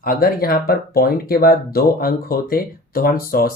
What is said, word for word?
अगर यहाँ पर पॉइंट के बाद दो अंक होते तो हम सौ